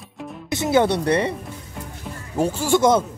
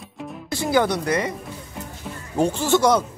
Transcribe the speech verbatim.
신기하던데 옥수수가